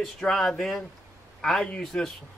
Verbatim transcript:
It's drive in. I use this